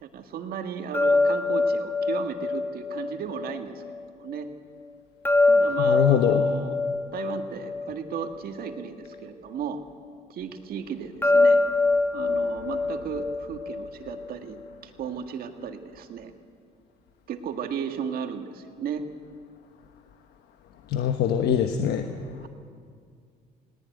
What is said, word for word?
だからそんなにあの観光地を極めてるっていう感じでもないんですけれどもね。ただまあ、なるほど。台湾って割と小さい国ですけれども、地域地域でですね、あの全く風景も違ったり、気候も違ったりですね、結構バリエーションがあるんですよね。なるほど、いいですね。